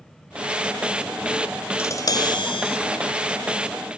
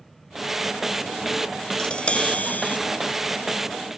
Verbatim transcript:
(no speech)